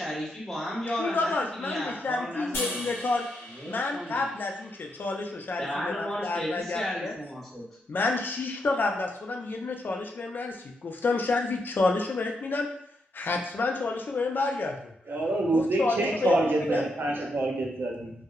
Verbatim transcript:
شریفی با هم یارن. داداش من به شریفی یه تا من قبل از این که چالش و شریفی رو در من شش تا قبل از خودم یه دونه چالش بهم نرسید. گفتم شریفی چالش رو بهت میدم حتما چالش رو بهم برگردون. آره روزی که تارگت زد، پنج تارگت زدی.